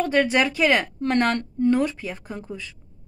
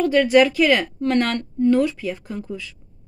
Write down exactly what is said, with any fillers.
der cerkere minan nûr pêv kin kûr.